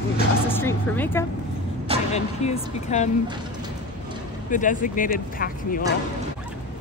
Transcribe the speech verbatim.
We crossed the street for makeup, and he has become the designated pack mule.